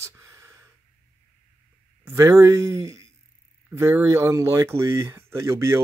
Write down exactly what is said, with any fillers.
very, very unlikely that you'll be able